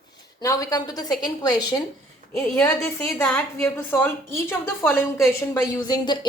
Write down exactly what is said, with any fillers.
Now we come to the second question. Here they say that we have to solve each of the following question by using the